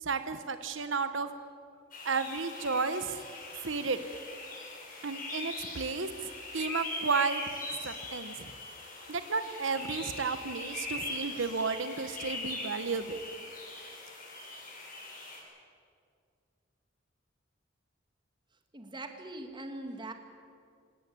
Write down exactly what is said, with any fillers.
satisfaction out of every choice faded, and in its place came a quiet acceptance that not every step needs to feel rewarding to still be valuable. Exactly, and that